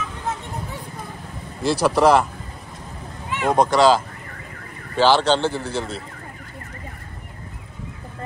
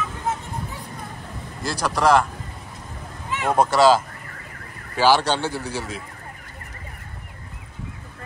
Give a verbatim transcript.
ये छतरा, वो बकरा, प्यार कर ले जल्दी जल्दी।